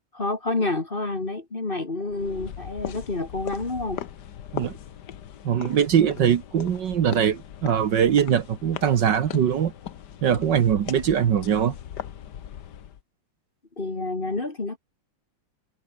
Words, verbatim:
Khó khó nhằn, khó ăn đấy. Thế mày cũng phải rất là cố gắng đúng không? Ừ. Bên chị em thấy cũng đợt này uh, về yên Nhật nó cũng tăng giá các thứ đúng không? Nên là cũng ảnh hưởng, bên chị ảnh hưởng nhiều không? Thì nhà nước thì nó